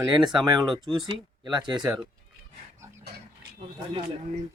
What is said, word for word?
లేని సమయంలో చూసి ఇలా చేశారు.